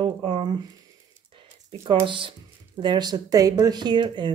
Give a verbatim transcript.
um, because there's a table here and